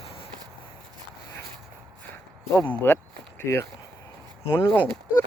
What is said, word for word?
ล่มเบิดเถือกหมุนลงตึ๊ด